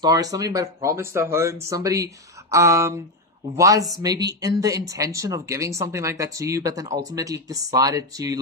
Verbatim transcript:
stars. Somebody might have promised a home. Somebody um, was maybe in the intention of giving something like that to you, but then ultimately decided to